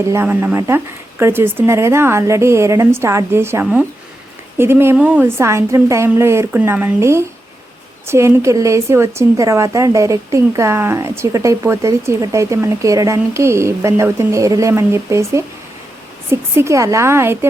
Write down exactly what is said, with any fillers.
వెళ్ళామన్నమాట. ఇక్కడ చూస్తున్నారు కదా, ఆల్రెడీ ఏరడం స్టార్ట్ చేశాము. ఇది మేము సాయంత్రం టైంలో ఏరుకున్నామండి. చేనుకి వెళ్ళేసి వచ్చిన తర్వాత డైరెక్ట్ ఇంకా చీకటి అయిపోతుంది. చీకటి అయితే మనకి ఏరడానికి ఇబ్బంది అవుతుంది, ఏరలేమని చెప్పేసి సిక్స్కి అలా అయితే